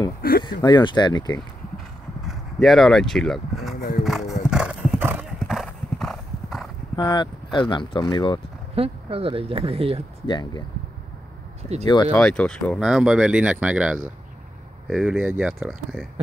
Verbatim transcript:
Nagyon sternikénk. Gyere, aranycsillag. De jó vagy. Hát, ez nem tudom mi volt. Hm? Ez elég gyengén jött. Gyengén. Jó, hát hajtósló. Nem baj, mert Linek megrázza. Ő üli egyáltalán.